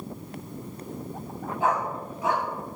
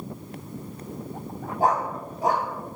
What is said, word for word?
(no speech)